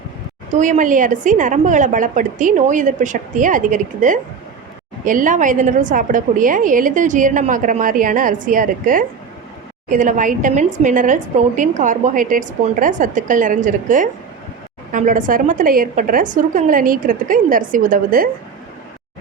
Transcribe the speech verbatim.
தூயமல்லி அரிசி நரம்புகளை பலப்படுத்தி நோய் எதிர்ப்பு சக்தியை அதிகரிக்குது. எல்லா வயதினரும் சாப்பிடக்கூடிய எளிதில் ஜீரணமாகிற மாதிரியான அரிசியாக இருக்குது. இதில் வைட்டமின்ஸ், மினரல்ஸ், புரோட்டீன், கார்போஹைட்ரேட்ஸ் போன்ற சத்துக்கள் நிறைஞ்சிருக்கு. நம்மளோட சருமத்தில் ஏற்படுற சுருக்கங்களை நீக்கிறதுக்கு இந்த அரிசி உதவுது.